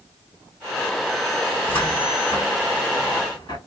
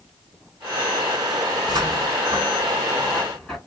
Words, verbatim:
(no speech)